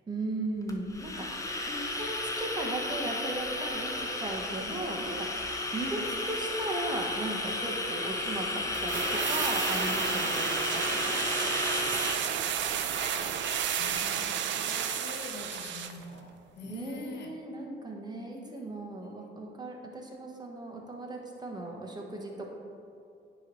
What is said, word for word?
うーん、なんか、これつけただけやったらやっぱりできちゃうけど、なんか、魅力としたら、なんかちょっとおつまかったりとか、あるんでしょうね。ねえ、なんかね、いつもわわかる、私もそのお友達とのお食事と